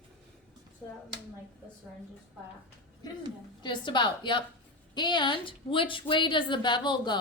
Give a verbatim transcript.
So that would mean like the syringe is flat. Just about, yep. And which way does the bevel go?